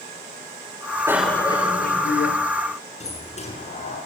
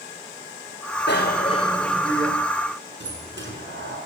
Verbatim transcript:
(no speech)